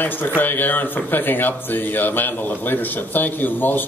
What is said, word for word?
Thanks to Craig Aaron for picking up the uh, mantle of leadership. Thank you most